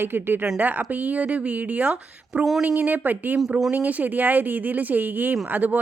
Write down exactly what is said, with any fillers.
കിട്ടിയിട്ടുണ്ട്. അപ്പോൾ ഈ ഒരു വീഡിയോ പ്രൂണിങ്ങിനെ പറ്റിയും പ്രൂണിങ് ശരിയായ രീതിയിൽ ചെയ്യുകയും അതുപോലെ